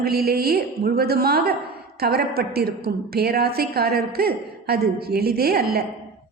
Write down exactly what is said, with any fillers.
களிலேயே முழுவதுமாக கவரப்பட்டிருக்கும் பேராசைக்காரருக்கு அது எளிதே அல்ல.